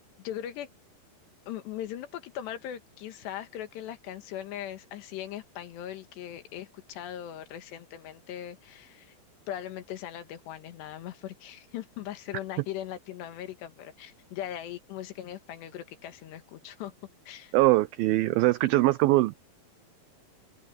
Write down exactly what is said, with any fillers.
Yo creo que mm, me siento un poquito mal, pero quizás creo que las canciones así en español que he escuchado recientemente probablemente sean las de Juanes, nada más porque va a ser una gira en Latinoamérica, pero ya de ahí música en español creo que casi no escucho. Oh, ok, o sea, escuchas más como